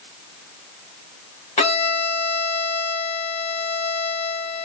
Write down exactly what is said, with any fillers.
(no speech)